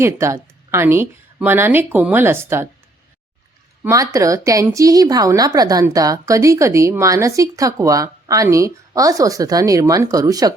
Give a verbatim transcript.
घेतात आणि मनाने कोमल असतात. मात्र त्यांची ही भावना प्रधानता कधीकधी मानसिक थकवा आणि अस्वस्थता निर्माण करू शकते.